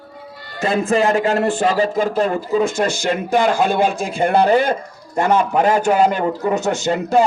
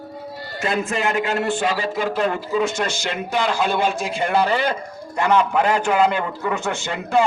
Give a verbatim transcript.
त्यांचं या ठिकाणी मी स्वागत करतो। उत्कृष्ट सेंटर हॉलीबॉलचे खेळणारे, त्यांना बऱ्याच वेळा मी उत्कृष्ट सेंटर